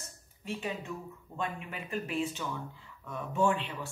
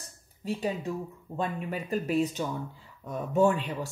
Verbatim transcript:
we can do one numerical based on uh, Born-Haber